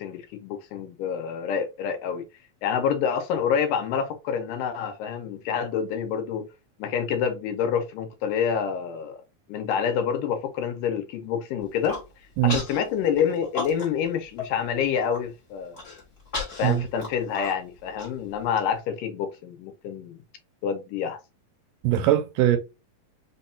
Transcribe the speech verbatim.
الكيك بوكسنج آه، رايق رايق قوي. يعني انا برضو اصلا قريب عمال افكر ان انا فاهم في حد قدامي برضو مكان كده بيدرب فنون قتاليه من ده على ده، برضو بفكر انزل الكيك بوكسنج وكده، عشان سمعت ان الام الام ام اي مش مش عمليه قوي في فاهم في تنفيذها يعني، فاهم، انما على عكس الكيك بوكسنج ممكن تودي احسن. دخلت